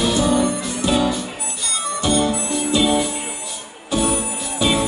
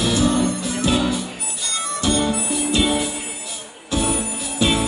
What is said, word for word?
(no speech)